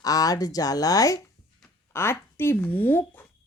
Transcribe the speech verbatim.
আট জ্বালায় আটটি মুখ